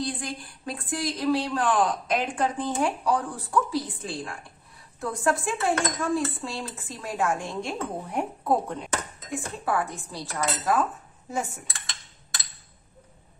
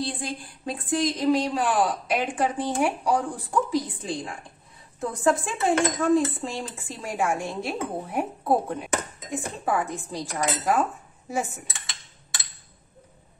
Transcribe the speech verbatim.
चीजें मिक्सी में ऐड करनी है और उसको पीस लेना है। तो सबसे पहले हम इसमें मिक्सी में डालेंगे वो है कोकोनट। इसके बाद इसमें जाएगा लहसुन,